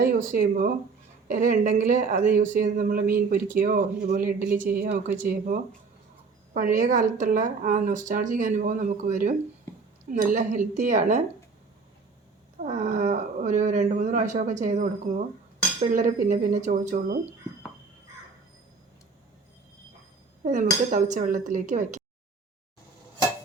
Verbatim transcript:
Use ചെയ്യുമ്പോൾ ഇല ഉണ്ടെങ്കിൽ അത് യൂസ് ചെയ്ത് നമ്മൾ മീൻ പൊരിക്കുകയോ ഇതുപോലെ ഇഡ്ഡലി ചെയ്യുകയോ ഒക്കെ ചെയ്യുമ്പോൾ പഴയ കാലത്തുള്ള ആ നൊസ്റ്റാൾജിക് അനുഭവം നമുക്ക് വരും. നല്ല ഹെൽത്തിയാണ്. ഒരു രണ്ട് മൂന്ന് പ്രാവശ്യമൊക്കെ ചെയ്ത് കൊടുക്കുമ്പോൾ പിള്ളേർ പിന്നെ പിന്നെ ചോദിച്ചോളൂ. ഇത് നമുക്ക് തിളച്ച വെള്ളത്തിലേക്ക് വയ്ക്കാം.